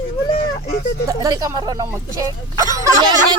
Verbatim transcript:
Wala. Dali ka marunong mag-check. Yan, yan.